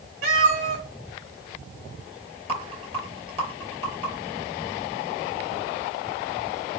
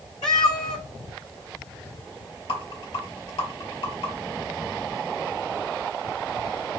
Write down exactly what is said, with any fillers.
(no speech)